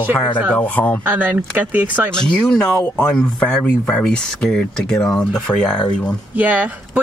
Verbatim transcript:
Hard to go home and then get the excitement. Do you know I'm very very scared to get on the Ferrari one? Yeah, but